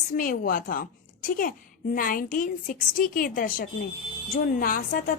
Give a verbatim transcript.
में हुआ था, ठीक है। नाइनटीन सिक्सटी के दशक में जो नासा